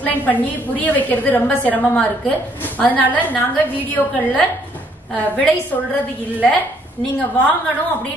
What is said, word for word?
Explain பண்ணி புரிய வைக்கிறது ரொம்ப சிரமமா இருக்கு. அதனால நாங்க வீடியோக்கள்ல விடை சொல்றது இல்ல. நீங்க வாங்கணும் அப்படின்னு